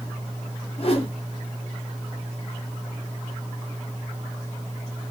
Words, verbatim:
(no speech)